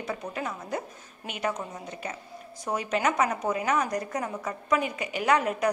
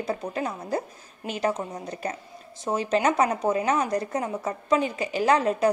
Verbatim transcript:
Paper போட்டு நான் வந்து நீட்டாக கொண்டு வந்திருக்கேன். ஸோ இப்போ என்ன பண்ண போகிறேன்னா அந்த இருக்க நம்ம கட் பண்ணியிருக்க எல்லா லெட்டர்ஸ்